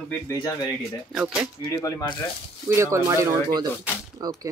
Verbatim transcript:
ಬೇಜಾನ್ ವೆರೈಟಿ ಇದೆ. Okay, video call ಮಾಡ್ರೆ ವಿಡಿಯೋ ಕಾಲ್ ಮಾಡಿ ನೋಡಬಹುದು. ಓಕೆ.